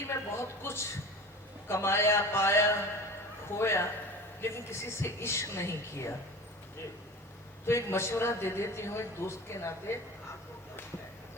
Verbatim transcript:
मैं बहुत कुछ कमाया, पाया, खोया, लेकिन किसी से इश्क नहीं किया। तो एक मशवरा दे देती हूँ एक दोस्त के नाते,